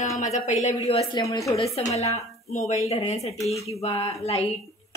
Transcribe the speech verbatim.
माझा पहिला व्हिडिओ असल्यामुळे थोडंसं मला मोबाईल धरण्यासाठी किंवा लाईट